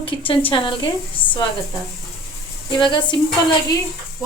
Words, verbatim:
Kitchen ಚಾನಲ್ಗೆ ಸ್ವಾಗತ. ಇವಾಗ ಸಿಂಪಲ್ ಆಗಿ